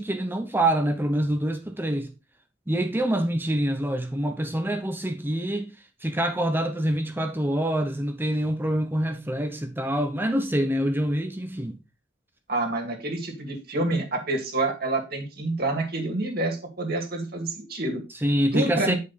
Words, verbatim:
que ele não fala, né? Pelo menos do dois pro três. E aí tem umas mentirinhas, lógico. Uma pessoa não ia conseguir ficar acordada, por exemplo, vinte e quatro horas e não tem nenhum problema com reflexo e tal. Mas não sei, né? O John Wick, enfim. Ah, mas naquele tipo de filme, a pessoa ela tem que entrar naquele universo para poder as coisas fazer sentido. Sim, tem que, aceitar,